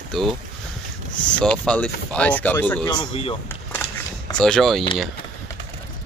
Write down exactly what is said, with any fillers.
Tô. Só fala e faz, ó, cabuloso. Só isso aqui eu não vi, ó. Só joinha.